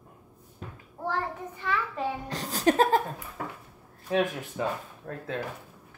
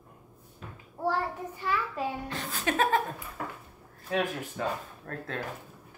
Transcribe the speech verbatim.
What just happened? There's your stuff, right there.